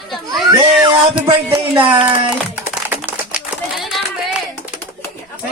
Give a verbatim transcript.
Yay! Happy birthday, Nay!